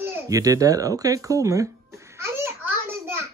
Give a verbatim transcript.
You did that? Okay, cool, man.